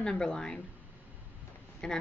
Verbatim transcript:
number line.